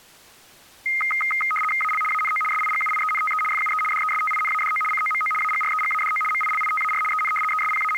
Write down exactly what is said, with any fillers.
(no speech)